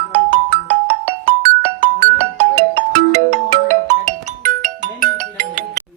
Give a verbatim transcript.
(no speech)